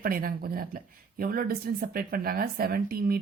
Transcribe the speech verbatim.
பண்ணிடுறாங்க கொஞ்ச நேரத்தில். எவ்வளோ டிஸ்டன்ஸ் செப்பரேட் பண்ணுறாங்க? Seventy metre